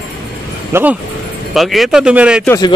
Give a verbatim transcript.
Nako, pag ito dumiretso, siguro